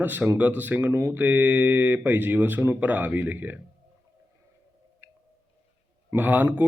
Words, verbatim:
ਸੰਗਤ ਸਿੰਘ ਨੂੰ ਤੇ ਭਾਈ ਜੀਵਨ ਸਿੰਘ ਨੂੰ ਭਰਾ ਵੀ ਲਿਖਿਆ। ਮਹਾਨ